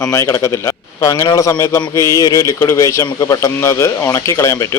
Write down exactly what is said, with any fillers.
നന്നായി കിടക്കത്തില്ല. അപ്പോൾ അങ്ങനെയുള്ള സമയത്ത് നമുക്ക് ഈ ഒരു ലിക്വിഡ് ഉപയോഗിച്ച് നമുക്ക് പെട്ടെന്ന് അത് ഉണക്കി കളയാൻ പറ്റും.